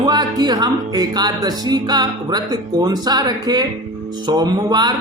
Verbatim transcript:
हुआ कि हम एकादशी का व्रत कौन सा रखें, सोमवार